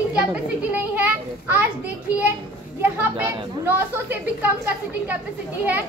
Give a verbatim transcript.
Capacity नहीं है। आज देखिए यहाँ पे नौ सौ से भी कम का सीटिंग कैपेसिटी है।